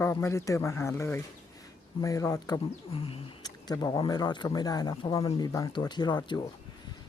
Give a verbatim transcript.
ก็ไม่ได้เติมอาหารเลยไม่รอดก็จะบอกว่าไม่รอดก็ไม่ได้นะเพราะว่ามันมีบางตัวที่รอดอยู่